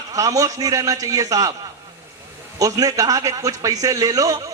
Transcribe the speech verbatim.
खामोश नहीं रहना चाहिए साहब। उसने कहा कि कुछ पैसे ले लो